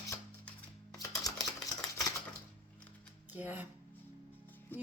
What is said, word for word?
Yeah.